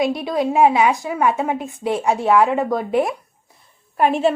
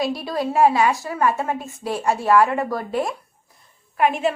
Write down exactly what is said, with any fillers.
Twenty two என்ன national mathematics டே. அது யாரோட பர்த்டே? கணித